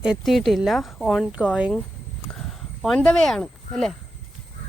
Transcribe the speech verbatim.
എത്തിയിട്ടില്ല. On going, on the way ആണ് അല്ലേ?